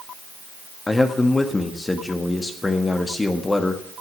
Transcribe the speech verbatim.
"I have them with me," said Julia, spraying out a sealed letter.